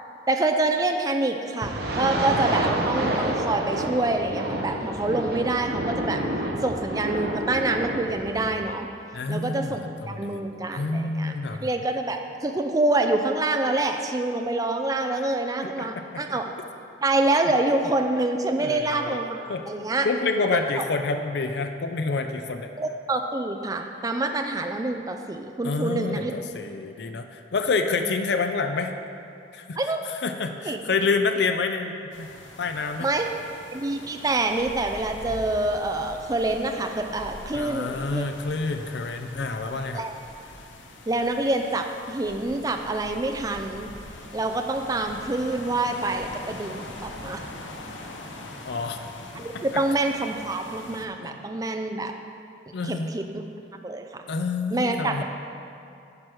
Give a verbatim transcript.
แต่เคยเจอนักเรียนแพนิคค่ะก็ก็จะแบบต้องต้องคอยไปช่วยอะไรอย่างเงี้ยแบบพอเขาลงไม่ได้เขาก็จะแบบส่งสัญญาณมือใต้น้ำเราคุยกันไม่ได้เนาะแล้วก็จะส่งสัญญาณมือกันอะไรอย่างเงี้ยเรียนก็จะแบบคือคุณครูอยู่ข้างล่างแล้วแหละชิวลงไปร้องล่างแล้วเลยนะขึ้นมาอ้าวตายแล้วเหลืออยู่คนนึงฉันไม่ได้ลากลงมาอะไรอย่างเงี้ยกลุ่มหนึ่งประมาณกี่คนครับคุณบีฮะกลุ่มหนึ่งประมาณกี่คนเนี่ยต่อสี่ค่ะตามมาตรฐานแล้วหนึ่งต่อสี่คุณครูหนึ่งนักเรียนสี่ดีเนาะแล้วเคยเคยทิ้งใครไว้ข้างหลังไหมเคยลืมนักเรียนไว้ในใต้น้ำไหมมีมีแต่มีแต่เวลาเจอเอ่อเคอร์เรนต์นะคะเกิดเอ่อคลื่นคลื่นเคอร์เรนต์อ่าแล้วว่าไงแล้วนักเรียนจับหินจับอะไรไม่ทันเราก็ต้องตามคลื่นว่ายไปแล้วก็ดึงออกมาอ๋อคือต้องแม่นคำพาสมากๆแบบต้องแม่นแบบเข็มทิศมากเลยค่ะไม่งั้นจับ